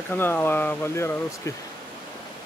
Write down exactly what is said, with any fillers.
Канала Валера Русский.